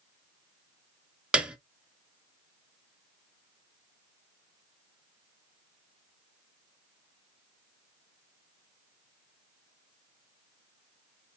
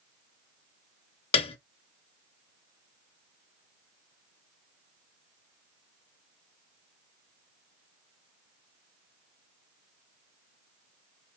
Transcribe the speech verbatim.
(no speech)